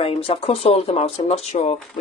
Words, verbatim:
frames. I've cut all of them out, I'm not sure